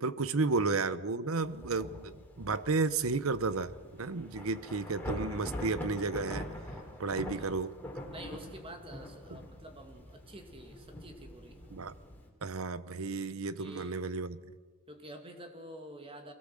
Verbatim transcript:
पर कुछ भी बोलो यार, वो ना अ, बातें सही करता था ना जी, कि ठीक है तुम मस्ती अपनी जगह है, पढ़ाई भी करो। नहीं, उसकी बात अ, स- अ, मतलब हम अच्छी थी, सच्ची थी पूरी। बा- हाँ भाई, ये तो मानने क्योंकि वाली बात है। क्योंकि अभी तक वो याद